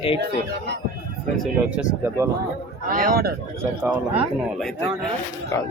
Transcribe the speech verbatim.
Eight four friends వీళ్ళు వచ్చేసి Gadwal sir కావాలనుకున్న వాళ్ళు అయితే కాదు.